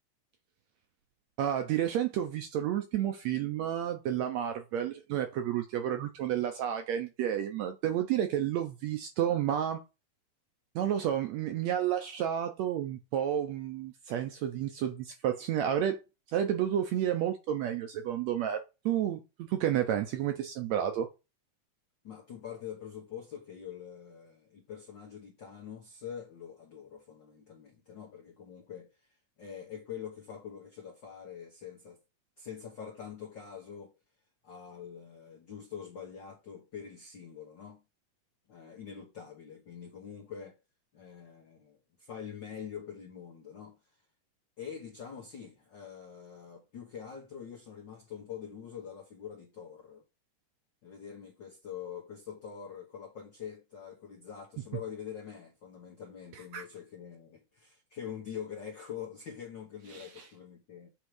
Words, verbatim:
Ah, di recente ho visto l'ultimo film della Marvel, non è proprio l'ultimo, però è l'ultimo della saga Endgame. Devo dire che l'ho visto, ma non lo so, mi, mi ha lasciato un po' un senso di insoddisfazione. Avrei- sarebbe potuto finire molto meglio, secondo me. Tu, tu- tu che ne pensi? Come ti è sembrato? Ma tu parti dal presupposto che io il, il personaggio di Thanos lo adoro fondamentalmente, no? Perché comunque è, è quello che fa quello che c'è da fare senza, senza far tanto caso al eh, giusto o sbagliato per il singolo, no? Eh, ineluttabile, quindi comunque eh, fa il meglio per il mondo, no? E diciamo sì, eh, più che altro io sono rimasto un po' deluso dalla figura di Thor. E vedermi questo, questo Thor con la pancetta, alcolizzato, sembrava di vedere me fondamentalmente invece che, che un dio greco, sì, che non che un dio greco, scusami, che,